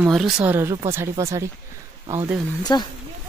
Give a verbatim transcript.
सरहरू पछाडि पछाडि आउँदै हुनुहुन्छ।